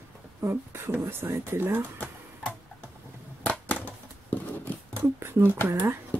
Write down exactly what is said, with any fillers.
Hop, on va s'arrêter là. Oups, donc voilà.